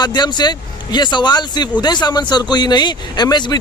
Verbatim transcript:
माध्यम से ये सवाल सिर्फ उदय सामंत सर को ही नहीं, एमएसबी